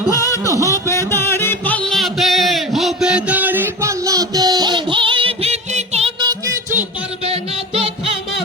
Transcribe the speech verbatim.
Vote হবে দাড়ি পাল্লাতে, হবে দাড়ি পাল্লাতে।